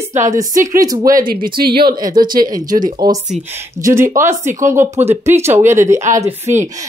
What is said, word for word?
Now the secret wedding between Yul Edochie and Judy Austin. Judy Austin can't go put the picture where they are the film.